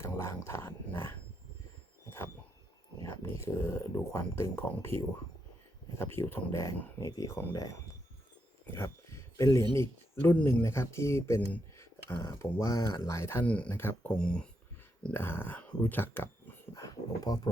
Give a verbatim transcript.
ข้างล่างฐานนะนะครับนี่ครับนี่คือดูความตึงของผิวนะครับผิวทองแดงในที่ของแดงนะครับเป็นเหรียญอีกรุ่นหนึ่งนะครับที่เป็นผมว่าหลายท่านนะครับคงรู้จักกับหลวงพ่อ